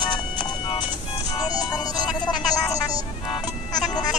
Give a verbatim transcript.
Jadi, kondisi ini aku cukup andal loh, sih. Akan berubah